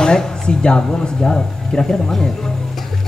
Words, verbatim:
Si Jago masih jauh. Kira-kira kemana ya?